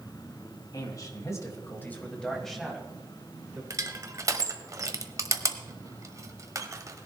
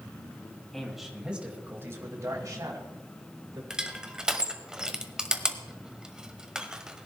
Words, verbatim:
Hamish and his difficulties were the dark shadow. The